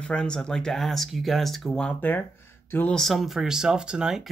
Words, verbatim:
friends, I'd like to ask you guys to go out there, do a little something for yourself tonight.